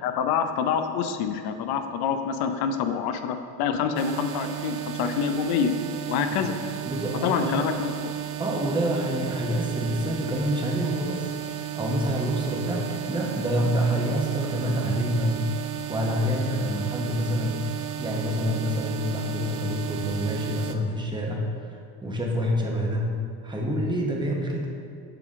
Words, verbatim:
هيتضاعف تضاعف أسي، مش هيتضاعف تضاعف مثلا خمسة بقوا عشرة، لا الخمسة هيبقوا خمسة وعشرين، خمسة وعشرين هيبقوا مية وهكذا. فطبعا كلامك اه وده هيأثر بالذات كمان مش عليهم بس، او مثلا الأسرة بتاعتك، لا ده ده هيأثر كمان علينا وعلى حياتنا. لما حد مثلا يعني مثلا مثلا محمود كدكتور لو ماشي مثلا في الشارع وشاف واحد شبه ده هيقول ليه ده بيعمل كده؟